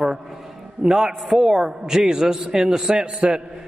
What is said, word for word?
not for Jesus in the sense that